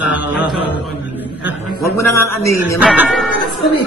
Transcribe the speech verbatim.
Uh, Huwag mo na nga anin.